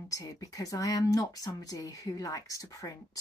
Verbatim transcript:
because I am not somebody who likes to print